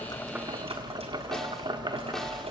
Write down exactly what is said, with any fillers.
(no speech)